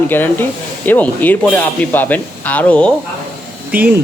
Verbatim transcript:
guarantee এবং এরপরে আপনি পাবেন আরও তিন